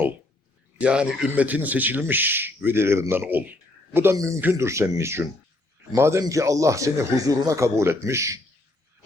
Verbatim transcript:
ol. Yani ümmetin seçilmiş velilerinden ol. Bu da mümkündür senin için. Madem ki Allah seni huzuruna kabul etmiş,